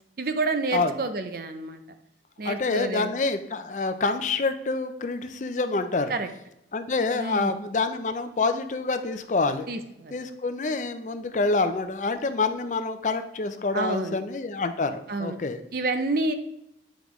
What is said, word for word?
ఇవి కూడా అవును. నేర్చుకోగలిగాననమాట. అంటే నేర్చుకోగలిగాను. దాన్ని క ఆహ్, కన్‌స్ట్రక్టివ్ క్రిటిసిజం అంటారు. కరెక్ట్. అంటే హ్మ్. ఆహ్, దాన్ని మనం పాజిటివ్‌గా తీసుకోవాలి. తీసుకోవాలి. తీసుకొని ముందుకెళ్ళాలన్నమాట. అంటే మనని మనం కరెక్ట్ చేసుకోవడం అవును. అనేసని అంటారు. అవును. ఓకే. ఇవన్నీ